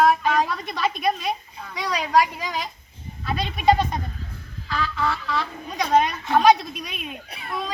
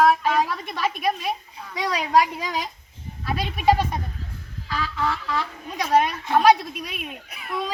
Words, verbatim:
Ayaw pa ba bati kami? May way bati kami. Abi repeat apa sa? A a a. Muda bara. Ama juguti beri.